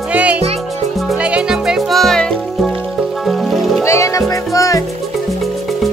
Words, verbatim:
Hey, player number four. Player number four.